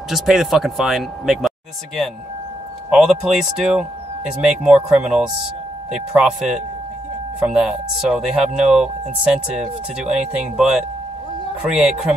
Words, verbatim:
Just pay the fucking fine, make money. This again, all the police do is make more criminals. They profit from that. So they have no incentive to do anything but create criminals.